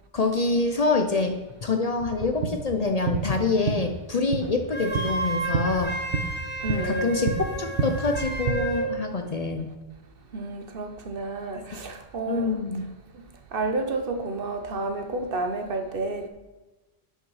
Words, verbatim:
거기서 이제 저녁 한 일곱 시쯤 되면 다리에 불이 예쁘게 들어오면서 음. 가끔씩 폭죽도 터지고 하거든. 음, 그렇구나. 어, 음. 알려줘서 고마워. 다음에 꼭 남해 갈 때